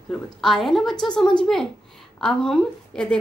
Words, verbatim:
आया ना बच्चों समझ में। अब हम ये देखो